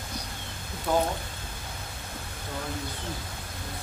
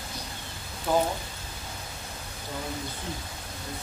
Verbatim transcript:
Tall. Tall, you see.